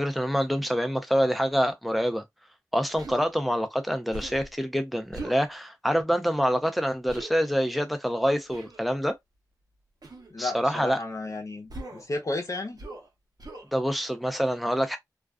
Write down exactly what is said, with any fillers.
فكرة إن هم عندهم سبعين مكتبة دي حاجة مرعبة. وأصلا قرأت معلقات أندلسية كتير جدا، اللي هي عارف بقى أنت المعلقات الأندلسية زي جادك الغيث والكلام ده. لا الصراحة بصراحة لأ. أنا يعني، بس هي كويسة يعني. ده بص مثلا هقولك